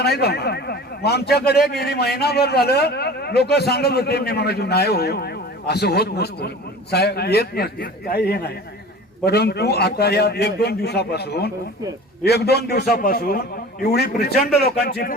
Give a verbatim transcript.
नाही जमणार. आमच्याकडे गेली महिनाभर झालं लोक सांगत होते, मी म्हणायचो नाही हो असं होत नसतं, साहेब येत नसते, काही हे नाही. परंतु आता या एक दोन दिवसापासून एक दोन दिवसापासून एवढी प्रचंड लोकांची